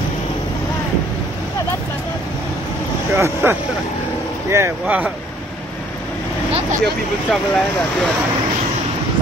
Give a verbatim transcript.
Yeah, wow. See how people travel like that, yeah.